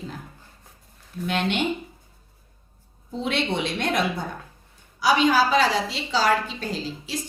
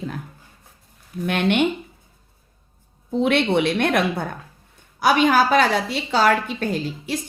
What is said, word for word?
मैंने पूरे गोले में रंग भरा। अब यहाँ पर आ जाती है कार्ड की पहेली। इस